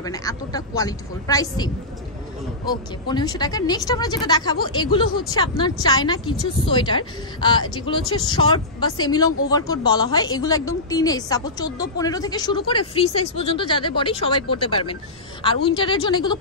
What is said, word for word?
মানে এতটা কোয়ালিটিফুল। Price same, ওকে পনেরোশো টাকা। নেক্সট আমরা যেটা দেখাবো এগুলো হচ্ছে আপনার চায়না কিছু সোয়েটার, যেগুলো হচ্ছে শর্ট বা সেমিলং ওভারকোট বলা হয়। এগুলো একদম টিনেজ, সাপোজ চোদ্দো পনেরো থেকে শুরু করে ফ্রি সাইজ পর্যন্ত যাদের বডি সবাই পরতে পারবেন। আর উইন্টারের জন্য এগুলো